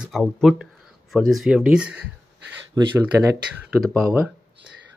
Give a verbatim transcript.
output for these V F Ds, which will connect to the power.